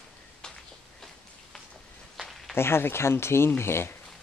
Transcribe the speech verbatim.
They have a canteen here.